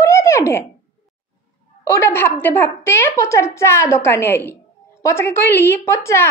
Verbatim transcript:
করিয়া দে ঢে ওটা ভাবতে ভাবতে পচার চা দোকানে আইলি পচাকে কইলি পচা